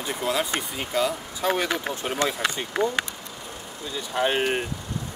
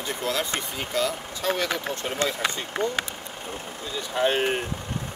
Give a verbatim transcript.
이제 교환할 수 있으니까 차후에도 더 저렴하게 살 수 있고 또 이제 잘